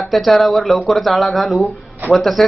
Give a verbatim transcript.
अत्याचारावर लवकरच आळा घालू व तसेच